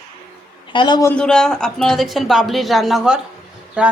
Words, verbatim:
Hello বন্ধুরা, আপনারা দেখছেন বাবলির রান্নাঘর।